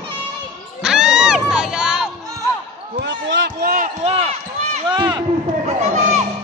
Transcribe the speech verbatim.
Ah, sayang. Kuha, kuha, kuha, kuha. Kuha.